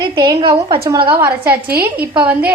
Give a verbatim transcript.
தேங்காவும் பச்சை மிளகாவும் அரைச்சாச்சு. இப்போ வந்து